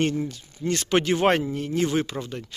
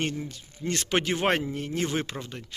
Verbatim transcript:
Ні, ні сподівань, ні, ні виправдань.